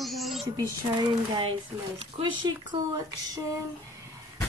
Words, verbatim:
I'm going to be showing guys my squishy collection.